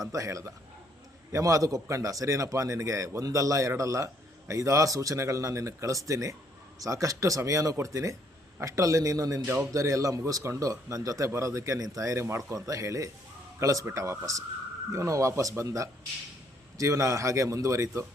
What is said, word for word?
ಅಂತ ಹೇಳ್ದ. ಯಮ ಅದಕ್ಕೆ ಒಪ್ಕೊಂಡ. ಸರಿನಪ್ಪ, ನಿನಗೆ ಒಂದಲ್ಲ ಎರಡಲ್ಲ ಐದಾರು ಸೂಚನೆಗಳನ್ನ ನಿನಗೆ ಕಳಿಸ್ತೀನಿ, ಸಾಕಷ್ಟು ಸಮಯನೂ ಕೊಡ್ತೀನಿ, ಅಷ್ಟರಲ್ಲಿ ನೀನು ನಿನ್ನ ಜವಾಬ್ದಾರಿ ಎಲ್ಲ ಮುಗಿಸ್ಕೊಂಡು ನನ್ನ ಜೊತೆ ಬರೋದಕ್ಕೆ ನೀನು ತಯಾರಿ ಮಾಡ್ಕೊ ಅಂತ ಹೇಳಿ ಕಳಿಸ್ಬಿಟ್ಟ ವಾಪಸ್. ಇವನು ವಾಪಸ್ ಬಂದ. ಜೀವನ ಹಾಗೆ ಮುಂದುವರಿತು.